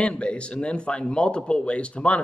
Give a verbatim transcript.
fan base and then find multiple ways to monetize.